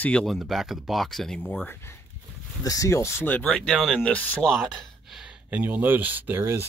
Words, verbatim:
seal in the back of the box anymore. The seal slid right down in this slot, and you'll notice there is